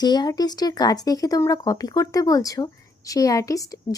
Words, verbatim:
যে আর্টিস্টের কাজ দেখে তোমরা কপি করতে বলছো সেই আর্টিস্ট